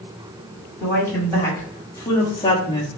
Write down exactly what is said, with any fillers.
Now I came back full of sadness.